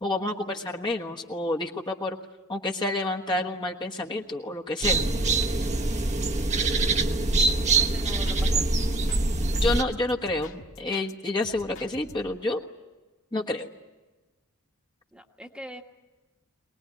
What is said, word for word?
o vamos a conversar menos, o disculpa por, aunque sea levantar un mal pensamiento, o lo que sea. No, no pasa. Yo no, yo no creo. Eh, ella asegura que sí, pero yo no creo. No, es que